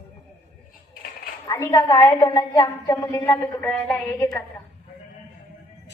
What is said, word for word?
आणि का काळ्या तोंडाच्या आमच्या मुलींना बिघडवायला एक एकत्र